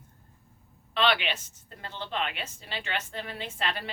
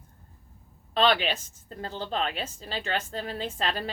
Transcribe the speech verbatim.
August, the middle of August, and I dressed them and they sat in my